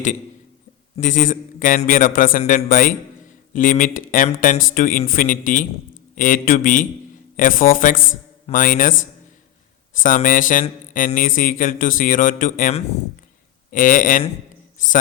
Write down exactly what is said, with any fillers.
this is can be represented by limit m tends to infinity a to b f of x minus summation n is equal to zero to m a n